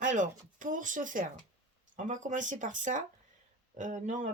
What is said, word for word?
Alors, pour ce faire, on va commencer par ça. Euh, non,